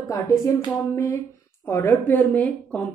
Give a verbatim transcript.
Cartesian form में, ordered pair में,